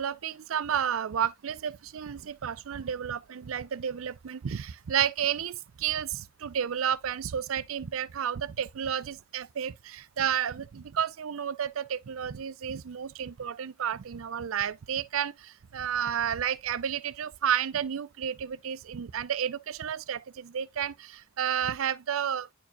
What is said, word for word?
developing some uh, workplace efficiency, personal development, like the development, like any skills to develop, and society impact, how the technologies affect the, because you know that the technologies is most important part in our life. They can uh, like ability to find the new creativities in, and the educational strategies. They can uh, have the